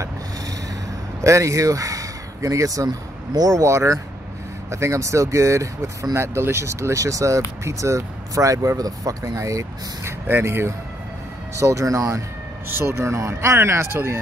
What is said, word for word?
Anywho, we're gonna get some more water. I think I'm still good with from that delicious, delicious uh, pizza fried, whatever the fuck thing I ate. Anywho, soldiering on, soldiering on, iron ass till the end.